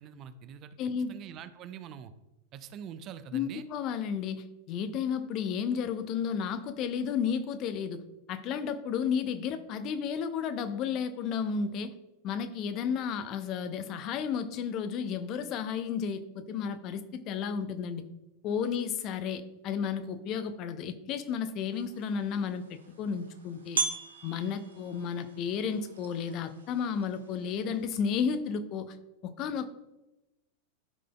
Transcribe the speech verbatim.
అనేది మనకు తెలీదు కాబట్టి తెలీదు. ఖచ్చితంగా ఇలాంటివన్నీ మనం ఖచ్చితంగా ఉంచాలి కదండీ! ఉంచుకోవాలండి. ఏ టైం అప్పుడు ఏం జరుగుతుందో నాకు తెలీదు, నీకు తెలీదు. అట్లాంటప్పుడు నీ దగ్గర పది వేలు కూడా డబ్బులు లేకుండా ఉంటే, మనకి ఏదన్నా అస అదే సహాయం వచ్చిన రోజు ఎవ్వరు సహాయం చేయకపోతే మన పరిస్థితి ఎలా ఉంటుందండి? పోనీ సరే, అది మనకు ఉపయోగపడదు. అట్‌లీస్ట్ మన సేవింగ్స్‌లోనన్నా మనం పెట్టుకొని ఉంచుకుంటే, మనకో, మన పేరెంట్స్‌కో, లేదా అత్తమామలకో, లేదంటే స్నేహితులకో ఒకానొక